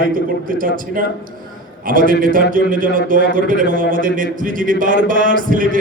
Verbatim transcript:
করতে চাচ্ছি না। আমাদের নেতার জন্য যেন দোয়া করবেন এবং আমাদের নেত্রী যিনি বারবার সিলেটে